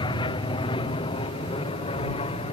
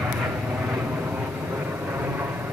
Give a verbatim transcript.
(no speech)